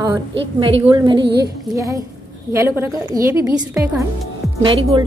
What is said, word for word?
और एक मैरीगोल्ड मैंने ये लिया है येलो कलर का, ये भी बीस रुपए का है मैरीगोल्ड